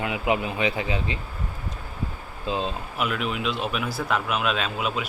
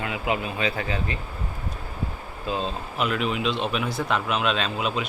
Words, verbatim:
ধরনের প্রবলেম হয়ে থাকে আর কি। তো অলরেডি উইন্ডোজ ওপেন হয়েছে, তারপর আমরা র্যামগুলো